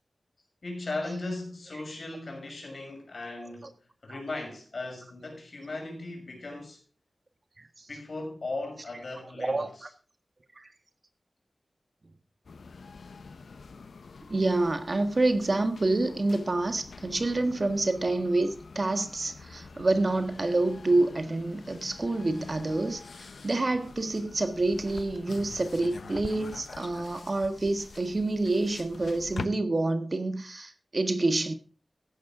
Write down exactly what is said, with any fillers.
It challenges social conditioning and reminds us that humanity becomes before all other labels. Yeah, and for example, in the past, uh, children from certain ways, castes were not allowed to attend uh, school with others. They had to sit separately, use separate plates, uh, or face a humiliation for simply wanting education.